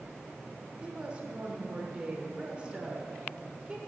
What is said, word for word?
Give us one more day of rest, uh,